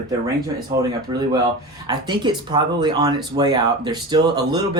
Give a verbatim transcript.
The arrangement is holding up really well. I think it's probably on its way out. There's still a little bit